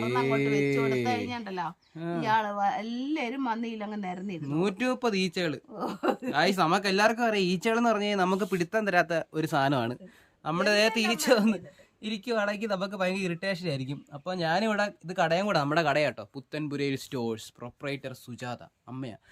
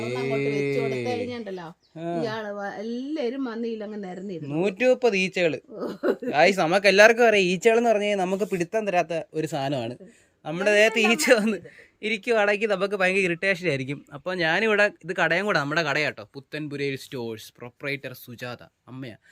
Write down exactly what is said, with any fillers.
അങ്ങോട്ട് വെച്ചു കൊടുത്തു കഴിഞ്ഞാണ്ടല്ലോ ഇയാള് എല്ലാരും വന്നില്ലങ്ങ് നിരന്നിരുന്നു. നൂറ്റി മുപ്പത് ഈച്ചകള്. നമുക്ക് എല്ലാവർക്കും അറിയാം ഈച്ചകൾ എന്ന് പറഞ്ഞാൽ നമുക്ക് പിടുത്തം തരാത്ത ഒരു സാധനമാണ്. നമ്മുടെ ദേഹത്ത് ഈച്ച വന്ന് ഇരിക്കുവാണെങ്കിൽ നമുക്ക് ഭയങ്കര ഇറിറ്റേഷൻ ആയിരിക്കും. അപ്പോൾ ഞാനിവിടെ ഇത് കടയും കൂടെ നമ്മുടെ കടയാട്ടോ, പുത്തൻപുരയിൽ സ്റ്റോഴ്സ്, പ്രൊപ്പറേറ്റർ സുജാത അമ്മയാണ്.